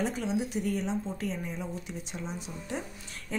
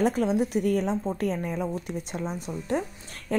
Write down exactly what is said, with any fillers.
விளக்கில் வந்து திரியெல்லாம் போட்டு எண்ணெயெல்லாம் ஊற்றி வச்சிடலான்னு சொல்லிட்டு